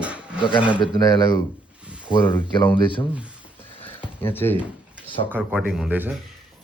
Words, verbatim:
दोकानमा बेच्नेलाई खोरहरू केलाउँदैछौँ। यहाँ चाहिँ सक्खर कटिङ हुँदैछ।